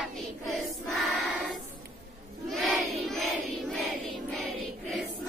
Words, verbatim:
Happy Christmas. Merry, Merry, Merry, Merry Christmas.